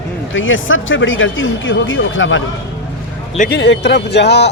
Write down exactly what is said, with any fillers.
तो ये सबसे बड़ी गलती उनकी होगी ओखला वालों की। लेकिन एक तरफ जहां